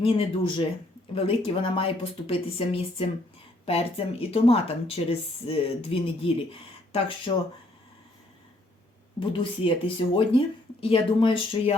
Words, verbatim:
Ні, не дуже великі, вона має поступитися місцем перцем і томатом через дві неділі. Так що буду сіяти сьогодні. І я думаю, що я